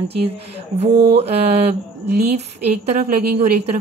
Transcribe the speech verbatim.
चीज़ वो लीफ एक तरफ लगेंगे और एक तरफ